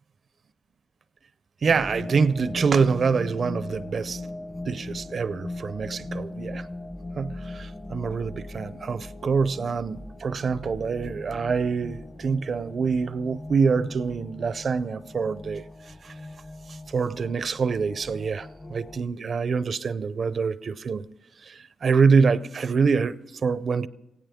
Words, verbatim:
Yeah, I think the chile en nogada is one of the best dishes ever from Mexico. Yeah, I'm a really big fan, of course. And for example, I, I think uh, we we are doing lasagna for the for the next holiday. So yeah, I think uh, you understand that. What are you feeling? I really like. I really uh, for when